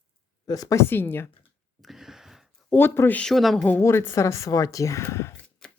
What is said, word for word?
спасіння. От про що нам говорить Сарасваті.